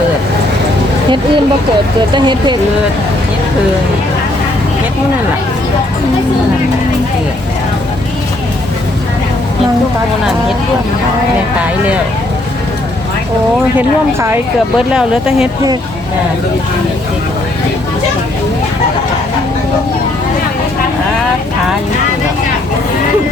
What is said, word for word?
เฮ็ดอื่นบ่เกิดเกิดแต่เฮ็ดเผ็ดเกิดเฮ็ดเพิงเฮ็ดพวกนั้นล่ะเฮ็ดพวกนั้นเฮ็ดร่วมแม่ขายแล้วโอ้เฮ็ดร่วมขายเกือบเบิดแล้วเหลือแต่เฮ็ดเผ็ดอ่าขายอยู่